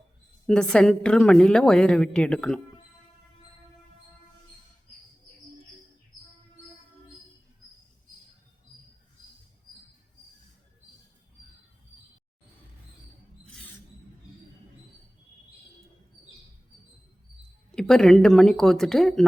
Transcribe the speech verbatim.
இந்த சென்ட்ரு மணியில் ஒயரை விட்டு எடுக்கணும். இப்போ ரெண்டு மணி கோத்துட்டு